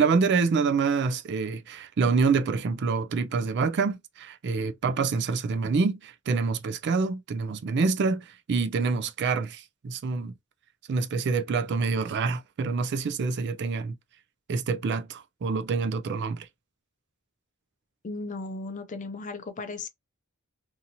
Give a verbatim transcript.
La bandera es nada más eh, la unión de, por ejemplo, tripas de vaca, eh, papas en salsa de maní, tenemos pescado, tenemos menestra y tenemos carne. Es un, es una especie de plato medio raro, pero no sé si ustedes allá tengan este plato o lo tengan de otro nombre. No, no tenemos algo parecido.